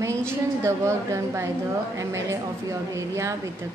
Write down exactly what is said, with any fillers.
Mention the work done by the M L A of your area with the